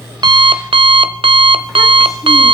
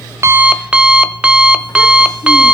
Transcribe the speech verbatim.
(no speech)